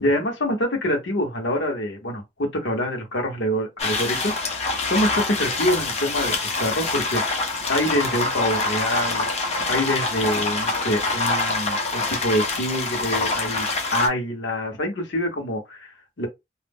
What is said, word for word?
Y además son bastante creativos a la hora de, bueno, justo que hablabas de los carros alego- alegóricos, son bastante creativos en el tema de sus carros porque hay desde un pavo real, hay desde, no sé, un, un tipo de tigre, hay águilas, hay inclusive como,